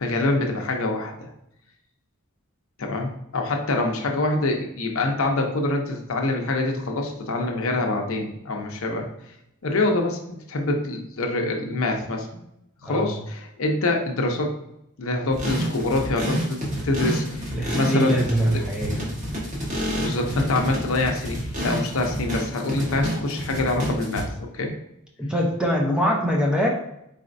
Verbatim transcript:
فغالبا بتبقى حاجة واحدة. تمام، أو حتى لو مش حاجة واحدة يبقى أنت عندك قدرة أنت تتعلم الحاجة دي تخلص وتتعلم غيرها بعدين، أو مش هيبقى الرياضة مثلا أنت تحب ال- الر- الماث مثلا، اه. خلاص. أنت الدراسات اللي هتقعد تدرس جغرافيا، هتقعد تدرس الحاجة دي مثلا. لازمة في الحياة. بالظبط، فأنت عمال تضيع سنين، لا مش تضيع سنين، بس هتقول أنت عايز تخش حاجة لها علاقة بالماث، أوكي. فجامعات مجامات